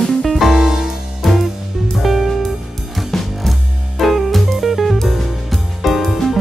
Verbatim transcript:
(no speech)